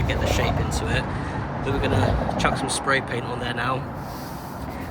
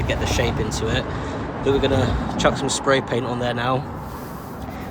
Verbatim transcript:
get the shape into it. Then we're gonna chuck some spray paint on there now.